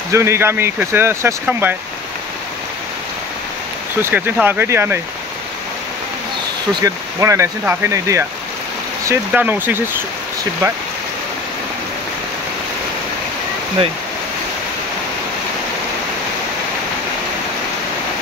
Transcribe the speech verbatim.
जोंनि गामिखौसो सेस खालामबाय सुइस गेटजों थाङाखै दैया नै सुइस गेट बनायनायसिम थाङाखै नै दैया सिद्दा न'सिंसो सिबबाय नै